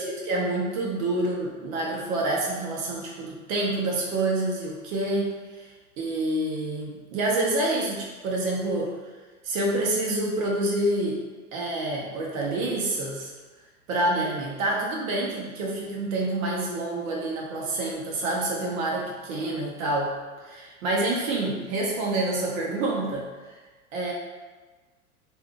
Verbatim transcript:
sinto que é muito duro na agrofloresta em relação, tipo, do tempo das coisas e o quê. E, e às vezes é isso, tipo, por exemplo, se eu preciso produzir é, hortaliças para me alimentar, tudo bem que, que eu fique um tempo mais longo ali na placenta, sabe? Se eu tenho uma área pequena e tal. Mas enfim, respondendo a sua pergunta, é,